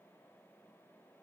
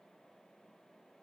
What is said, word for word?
(no speech)